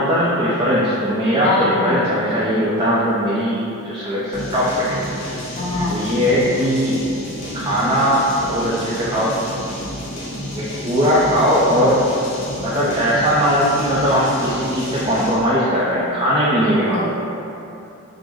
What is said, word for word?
reference 我们也要 reference 查一下，也有大部分的就是深造水，也你看啊，或者是这个kurang tahu और मतलब ऐसा ना हो कि मतलब हम किसी चीज से कॉम्प्रोमाइज कर रहे हैं खाने के लिए